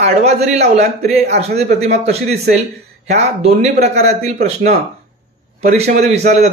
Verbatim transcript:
आडवा जरी लावला तरी आरशाची प्रतिमा कशी दिसेल, ह्या दोन्ही प्रकारातील प्रश्न परीक्षेमध्ये विचारले जातात.